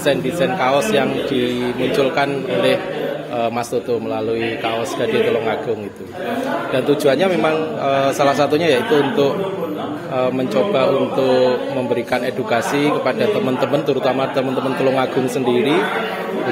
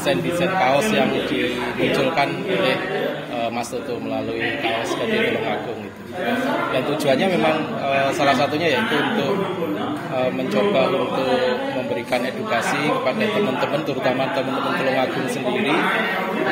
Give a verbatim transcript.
Desain-desain kaos yang dimunculkan oleh uh, Mas Toto melalui kaos dari Tulungagung itu. Dan tujuannya memang uh, salah satunya yaitu untuk uh, mencoba untuk memberikan edukasi kepada teman-teman, terutama teman-teman Tulungagung sendiri